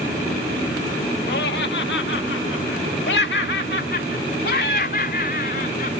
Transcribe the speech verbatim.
(no speech)